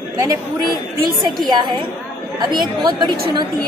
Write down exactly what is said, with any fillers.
मैंने पूरी दिल से किया है। अभी एक बहुत बड़ी चुनौती है